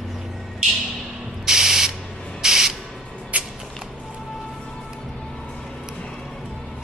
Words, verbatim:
(no speech)